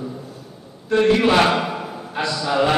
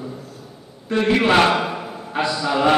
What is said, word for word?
Teu hilap assalam